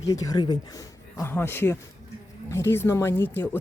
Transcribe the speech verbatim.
п'ять гривень. Ага, ще різноманітні